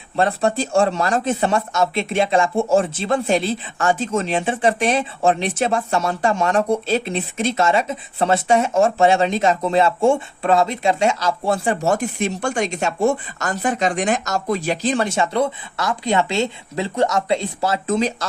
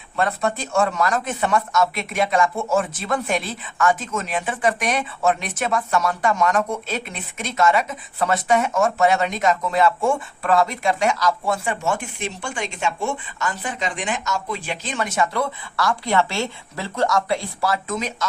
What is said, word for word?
वनस्पति और मानव के समस्त आपके क्रियाकलापों और जीवन शैली आदि को नियंत्रित करते हैं और निश्चय बात समानता मानव को एक निष्क्रिय कारक समझता है और पर्यावरणीय कारकों में आपको प्रभावित करता है। आपको आंसर बहुत ही सिंपल तरीके से आपको आंसर कर देना है। आपको यकीन मानिए छात्रों, आपके यहाँ पे बिल्कुल आपका इस पार्ट टू में